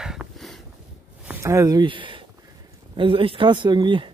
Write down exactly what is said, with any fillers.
Also ich, also echt krass irgendwie.